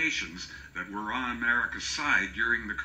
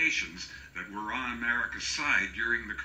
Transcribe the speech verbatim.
nations that were on America's side during the